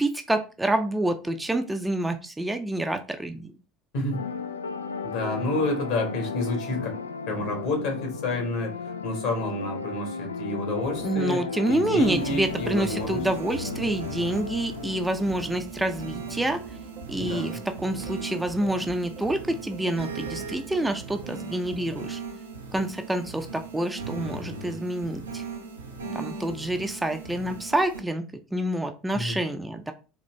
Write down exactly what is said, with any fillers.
пить как работу. Чем ты занимаешься? Я генератор идей. Мгм. Да, ну это да, конечно, не звучит как прям работа официальная, но всё равно она приносит и Но удовольствие, тем и не менее деньги, тебе это и приносит и возможность. удовольствие, и деньги, и возможность развития. И Да. в таком случае, возможно, не только тебе, но ты действительно что-то сгенерируешь, в конце концов, такое, что может изменить там тот же ресайклинг, апсайклинг и к нему Мгм. отношение, да.